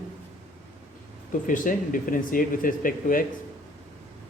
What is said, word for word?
तो फिर से differentiate with respect to x,